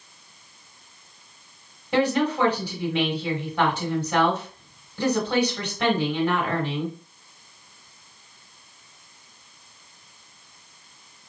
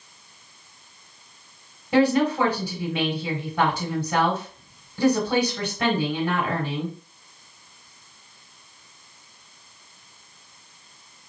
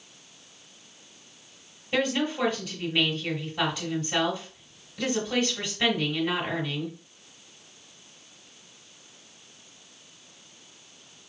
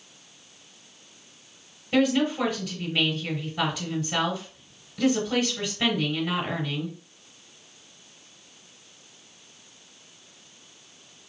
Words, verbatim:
There is no fortune to be made here, he thought to himself. It is a place for spending and not earning.